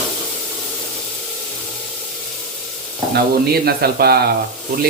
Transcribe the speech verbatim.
ನಾವು ನೀರನ್ನ ಸ್ವಲ್ಪ ಉರ್ಲಿ